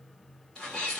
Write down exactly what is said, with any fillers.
(no speech)